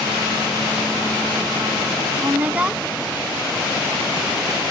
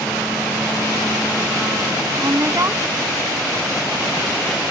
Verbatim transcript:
omega